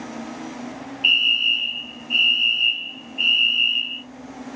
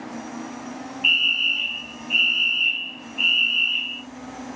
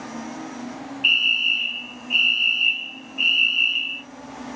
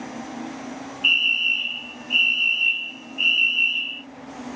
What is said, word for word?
(no speech)